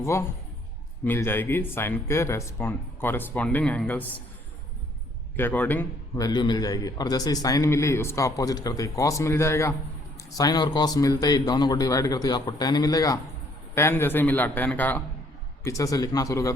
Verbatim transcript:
वो मिल जाएगी, साइन के रेस्पॉन्ड कॉरेस्पॉन्डिंग एंगल्स के अकॉर्डिंग वैल्यू मिल जाएगी। और जैसे ही साइन मिली उसका अपोजिट करते ही कॉस मिल जाएगा, साइन और कॉस मिलते ही दोनों को डिवाइड करते ही आपको टेन मिलेगा, टेन जैसे ही मिला टेन का पीछे से लिखना शुरू कर